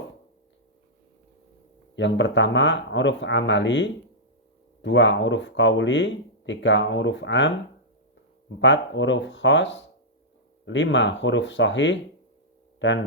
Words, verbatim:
Yang pertama uruf amali, dua uruf qauli, tiga uruf am, empat huruf khas, lima huruf sahih, dan